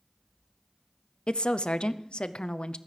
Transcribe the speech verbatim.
"It's so, Sergeant," said Colonel Winchester.